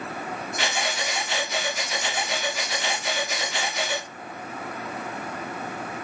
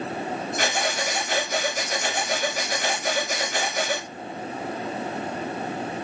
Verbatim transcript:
(no speech)